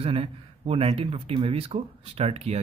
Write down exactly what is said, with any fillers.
है वो nineteen fifty में भी इसको स्टार्ट किया